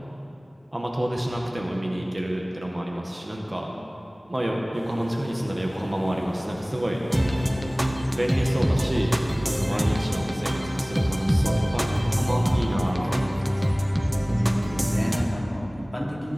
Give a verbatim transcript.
あんま遠出しなくても海に行けるってのもありますし、なんか、まあ、横浜の近くに住んだら横浜もありますし、なんかすごい便利そうだし、毎日の生活がすごい楽しそう。やっぱ横浜いいなぁ。